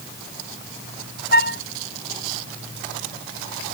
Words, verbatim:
(no speech)